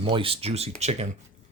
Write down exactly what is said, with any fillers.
moist, juicy chicken.